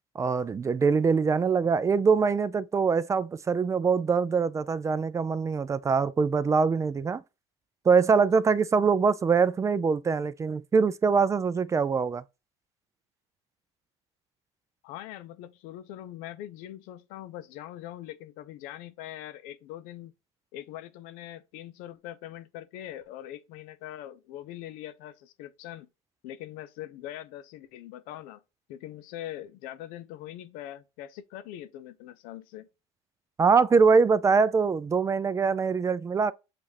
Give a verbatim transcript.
और ज डेली-डेली जाने लगा। एक दो महीने तक तो ऐसा शरीर में बहुत दर्द रहता था, जाने का मन नहीं होता था और कोई बदलाव भी नहीं दिखा। तो ऐसा लगता था कि सब लोग बस व्यर्थ में ही बोलते हैं, लेकिन फिर उसके बाद से सोचो क्या हुआ होगा। हाँ यार, मतलब शुरू-शुरू में मैं भी जिम सोचता हूँ बस जाऊँ-जाऊँ, लेकिन कभी जा नहीं पाया यार। एक दो दिन एक बारी तो मैंने तीन सौ रुपया पेमेंट करके और एक महीने का वो भी ले लिया था सब्सक्रिप्शन, लेकिन मैं सिर्फ गया दस ही दिन, बताओ ना। क्योंकि मुझसे ज्यादा दिन तो हो ही नहीं पाया। कैसे कर लिए तुम इतना साल से? हाँ, फिर वही बताया तो दो महीने गया, नहीं रिजल्ट मिला।